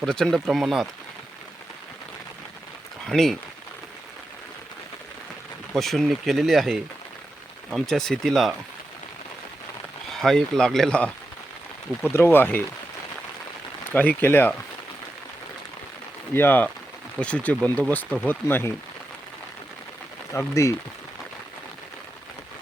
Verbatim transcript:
प्रचंड प्रमाणात हानी पशूंनी केलेली आहे. आमच्या शेतीला हा एक लागलेला उपद्रव आहे. काही केल्या या पशूचे बंदोबस्त होत नाही. अगदी